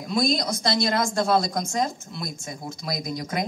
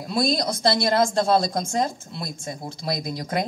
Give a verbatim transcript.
Ми останній раз давали концерт, ми, це гурт Made in Ukraine,